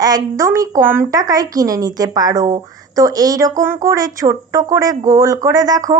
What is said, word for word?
একদমই কম টাকায় কিনে নিতে পারো। তো এই রকম করে ছোট্ট করে গোল করে দেখো